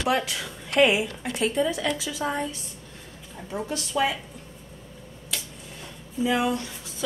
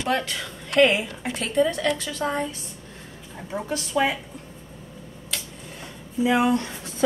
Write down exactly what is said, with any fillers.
But hey, I take that as exercise. I broke a sweat. No. So